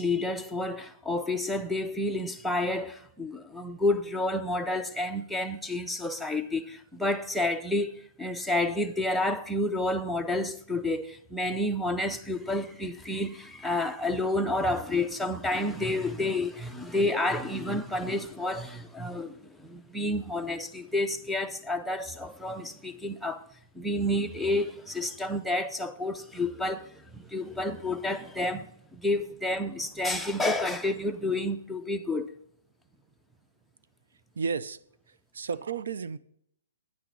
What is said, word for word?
leaders for officers. They feel inspired, g- good role models, and can change society. But sadly, uh, sadly, there are few role models today. Many honest people fe- feel uh, alone or afraid. Sometimes they they they are even punished for. Uh, being honesty. They scares others from speaking up. We need a system that supports people, people protect them, give them strength to continue doing to be good. Yes, support is